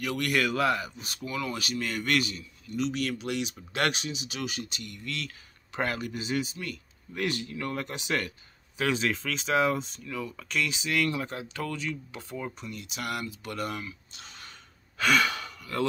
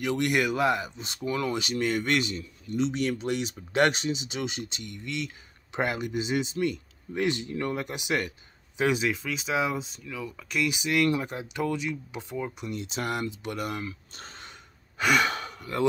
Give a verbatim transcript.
Yo, we here live. What's going on? It's your man Vision. Nubian Blaze Productions, Joe Shit T V, proudly presents me, Vision. You know, like I said, Thursday freestyles. You know, I can't sing like I told you before plenty of times, but um, I